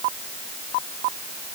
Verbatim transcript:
(no speech)